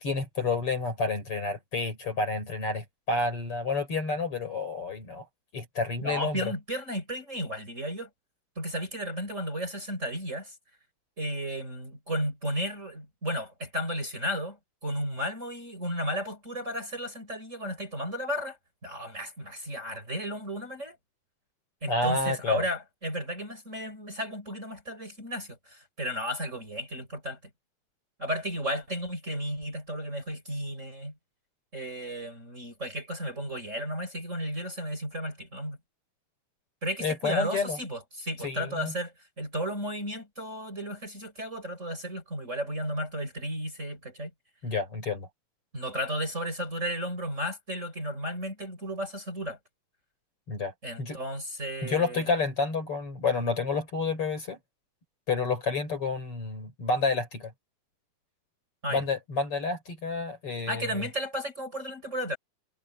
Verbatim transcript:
tienes problemas para entrenar pecho, para entrenar espalda. Bueno, pierna no, pero hoy no. Es terrible el No, pierna, hombro. pierna y pierna igual, diría yo. Porque sabéis que de repente cuando voy a hacer sentadillas, eh, con poner, bueno, estando lesionado, con un mal movi- con una mala postura para hacer la sentadilla cuando estáis tomando la barra, no, me, ha- me hacía arder el hombro de una manera. Ah, Entonces, claro. ahora es verdad que más me, me saco un poquito más tarde del gimnasio, pero no, salgo bien, que es lo importante. Aparte que igual tengo mis cremitas, todo lo que me dejó el kine, eh, y cualquier cosa me pongo hielo nomás, y sé que con el hielo se me desinflama el tiro, ¿no? Pero hay que ser Es bueno el cuidadoso, sí, hielo. pues, sí, pues trato de Sí. hacer el, todos los movimientos de los ejercicios que hago, trato de hacerlos como igual apoyando más todo el tríceps, ¿cachai? Ya, entiendo. No trato de sobresaturar el hombro más de lo que normalmente tú lo vas a saturar. Ya. Yo, yo lo estoy Entonces, calentando con. Bueno, no tengo los tubos de P V C, pero los caliento con banda elástica. ah, ya. Banda, banda elástica. Ah, que también eh, te las pasas como por delante y por detrás.